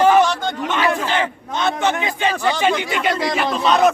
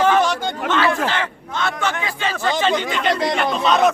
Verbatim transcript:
आप तो Christian society के मीडिया को मारो